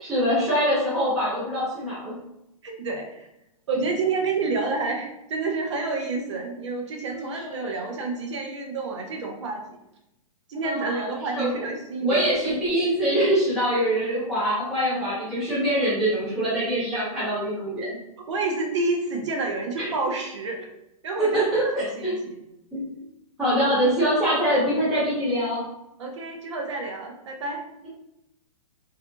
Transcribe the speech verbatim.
是的，摔的时候把都不知道去哪了。对，我觉得今天跟你聊的还真的是很有意思，因为我之前从来都没有聊过像极限运动啊这种话题。今天咱聊的话题非常新颖。我也是第一次认识到有人滑花样滑冰，就身边人这种，除了在电视上看到的运动员。我也是第一次见到有人去报时，然后我觉得很新奇。好的好的，希望下次有机会再跟你聊。OK， 之后再聊，拜拜。